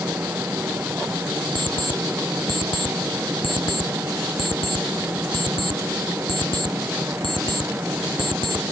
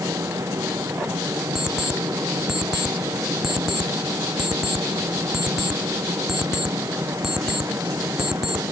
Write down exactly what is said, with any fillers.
(no speech)